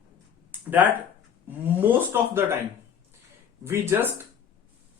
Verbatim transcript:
that most of the time we just